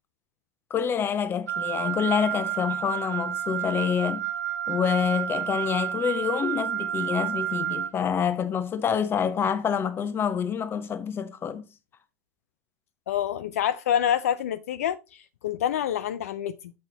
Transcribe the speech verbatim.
كل العيلة جات لي، يعني كل العيلة كانت فرحانة ومبسوطة ليا. وكان يعني طول اليوم ناس بتيجي ناس بتيجي، فكنت مبسوطة قوي ساعتها. عارفة لو ما كانوش موجودين ما كنتش هتبسط خالص. اه، انت عارفه انا بقى ساعه النتيجه كنت انا اللي عند عمتي.